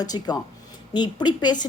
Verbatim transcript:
வச்சுக்கோ. நீ இப்படி பேசி